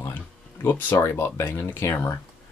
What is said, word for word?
Whoops, sorry about banging the camera.